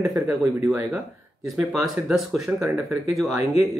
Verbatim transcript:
current affair का कोई video आएगा जिसमें पांच से दस क्वेश्चन करंट अफेयर के जो आएंगे